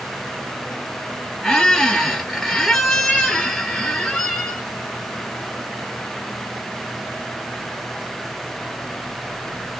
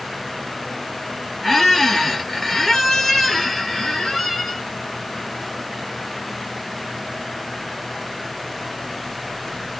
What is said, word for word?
(no speech)